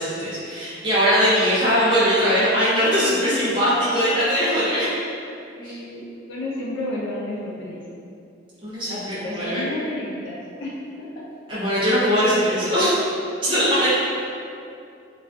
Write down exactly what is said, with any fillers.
Y ahora de mi hija volví otra vez, ay no, esto es súper simpático, déjate de joder. Uno se revuelve. Bueno, yo no puedo decir eso. Solamente